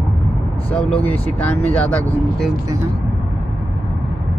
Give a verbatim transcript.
सब लोग इसी टाइम में ज़्यादा घूमते उमते हैं।